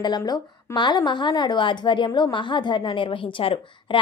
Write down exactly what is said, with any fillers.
మండలంలో మాల మహానాడు ఆధ్వర్యంలో మహాధర్నా నిర్వహించారు.